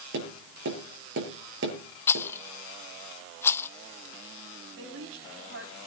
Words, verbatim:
They leashed the park